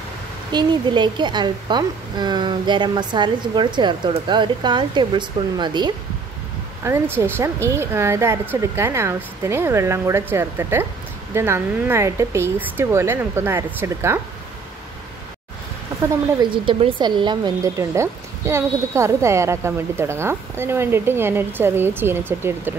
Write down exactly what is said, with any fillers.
ഇനി ഇതിലേക്ക് അല്പം ഗരം മസാല കൂടെ ചേർത്ത് കൊടുക്കുക. ഒരു കാൽ ടേബിൾ സ്പൂൺ മതി. അതിനുശേഷം ഈ ഇത് അരച്ചെടുക്കാൻ ആവശ്യത്തിന് വെള്ളം കൂടെ ചേർത്തിട്ട് ഇത് നന്നായിട്ട് പേസ്റ്റ് പോലെ നമുക്കൊന്ന് അരച്ചെടുക്കാം. അപ്പോൾ നമ്മുടെ വെജിറ്റബിൾസ് എല്ലാം വെന്തിട്ടുണ്ട്. ഇനി നമുക്കിത് കറി തയ്യാറാക്കാൻ വേണ്ടി തുടങ്ങാം. അതിന് വേണ്ടിയിട്ട് ഞാനൊരു ചെറിയ ചീനച്ചട്ടി എടുത്തിട്ടുണ്ട്.